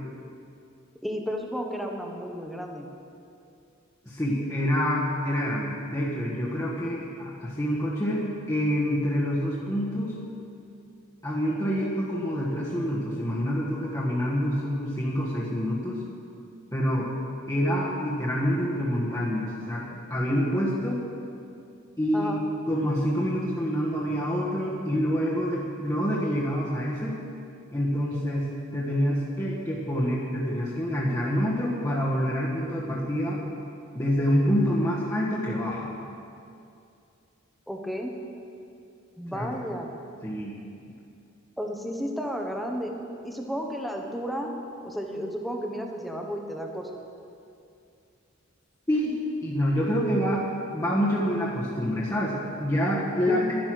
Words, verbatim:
Y, pero supongo que era una muy, muy grande. Sí, era, era grande. De hecho, yo creo que así en coche, entre los dos puntos, había un trayecto como de tres minutos. Imagínate tú que caminar unos cinco o seis minutos, pero era literalmente entre montañas. O sea, había un puesto y Ajá. como a cinco minutos caminando había otro, y luego de, luego de que llegabas a ese, entonces te tenías que, que poner, te tenías que enganchar en otro para volver al punto de partida desde un punto más alto que bajo. Ok. O sea, Vaya. sí, O sea, sí, sí estaba grande. Y supongo que la altura, o sea, yo supongo que miras hacia abajo y te da cosa. sí y no, yo creo que va, va mucho con la costumbre, ¿sabes? Ya la,